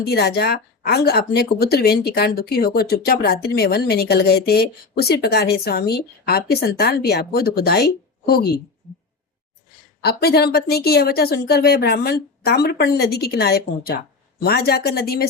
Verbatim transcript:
राजा अंग अपने कुपुत्र वेन के कारण दुखी होकर चुपचाप रात्रि में वन में निकल गए थे, उसी प्रकार हे स्वामी आपकी संतान भी आपको दुखदाई होगी। अपनी धर्मपत्नी की यह वचन सुनकर वह ब्राह्मण ताम्रपर्णी नदी के किनारे पहुंचा। वहां जाकर नदी में